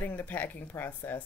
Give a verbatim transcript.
the packing process.